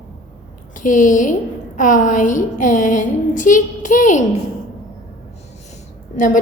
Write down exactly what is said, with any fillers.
K I N G, king. Number